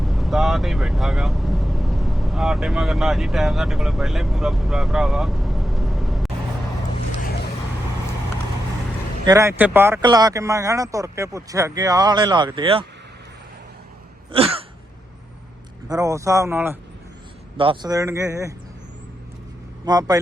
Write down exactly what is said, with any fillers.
ਦਾ ਤੇ ਹੀ ਬੈਠਾ ਗਾ ਸਾਡੇ ਮਗਰ ਨਾ ਜੀ ਟਾਈਮ ਸਾਡੇ ਕੋਲ ਪਹਿਲਾਂ ਹੀ ਪੂਰਾ ਪੂਰਾ ਭਰਾਵਾ ਯਾਰ ਇੱਥੇ ਪਾਰਕ ਲਾ ਕੇ ਮੈਂ ਕਹਿਣਾ ਤੁਰ ਕੇ ਪੁੱਛਿਆ ਅੱਗੇ ਆਹ ਵਾਲੇ ਲੱਗਦੇ ਆ ਫਿਰ ਉਸ ਹਿਸਾਬ ਨਾਲ ਦੱਸ ਦੇਣਗੇ ਇਹ ਮੈਂ